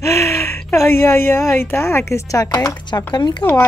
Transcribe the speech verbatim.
Ojojoj, tak, jest czapka, jak czapka Mikołaja.